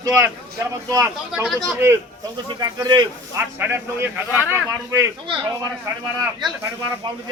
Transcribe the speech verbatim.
चौकशी चौकशी का करे आठ साढ़े आठ नौ एक हजार बारह रुपये साढ़े बारह साढ़े बारह पाउंड